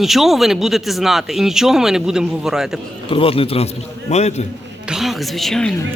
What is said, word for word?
Нічого ви не будете знати і нічого ми не будемо говорити. Приватний транспорт маєте? Так, звичайно.